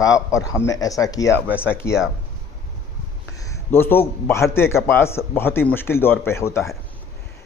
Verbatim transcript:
था और हमने ऐसा किया वैसा किया। दोस्तों, भारतीय कपास बहुत ही मुश्किल दौर पे होता है।